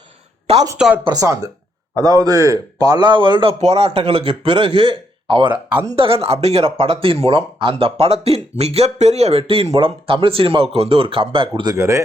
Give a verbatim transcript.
Top star Prashanth, அதாவது பல வருட போராட்டங்களுக்கு பிறகு அவர் அந்தகன் அப்படிங்கிற படத்தின் மூலம், அந்த படத்தின் மிகப்பெரிய வெற்றியின் மூலம் தமிழ் சினிமாவுக்கு வந்து ஒரு கம்பேக் கொடுத்துருக்காரு.